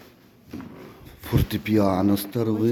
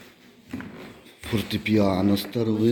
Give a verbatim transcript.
Фортепіано старовинне.